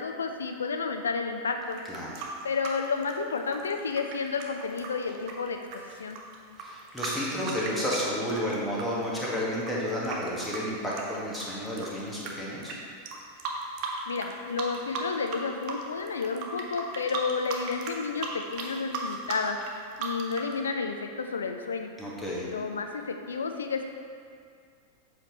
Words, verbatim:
pues sí, pueden aumentar el impacto. Claro. Pero lo más importante sigue siendo el contenido y el tipo de exposición. Los filtros de luz azul o el modo noche realmente ayudan a reducir el impacto en el sueño de los niños pequeños. Mira, los filtros de luz azul pueden ayudar un poco, pero la evidencia en niños pequeños es limitada y no eliminan el efecto sobre el sueño. Okay. Lo más efectivo sigue